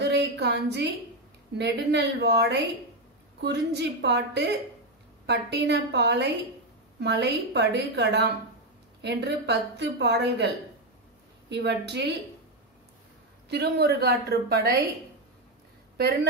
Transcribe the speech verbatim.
மதுரை காஞ்சி, நெடுநல்வாடை, குறிஞ்சிப்பாட்டு, பட்டினப்பாலை, மலை படுகடாம் என்று பத்து பாடல்கள். இவற்றில் திருமுருகாற்றுப்படை, பெருந